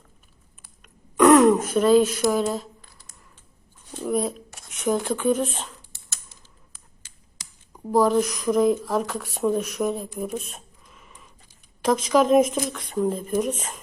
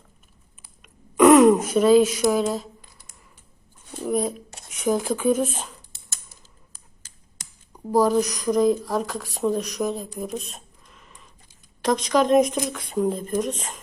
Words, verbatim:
Şurayı şöyle ve şöyle takıyoruz. Bu arada şurayı arka kısmı da şöyle yapıyoruz. Tak çıkar dönüştürür kısmını da yapıyoruz.